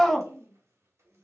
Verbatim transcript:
(no speech)